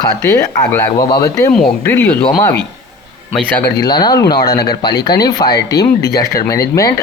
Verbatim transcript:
ખાતે આગ લાગવા બાબતે મોકડ્રીલ યોજવામાં આવી। મહીસાગર જિલ્લાના લુણાવાડા નગરપાલિકાની ફાયર ટીમ, ડિઝાસ્ટર મેનેજમેન્ટ